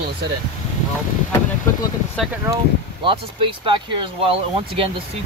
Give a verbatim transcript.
Sit in. Well, having a quick look at the second row, lots of space back here as well, and once again the seats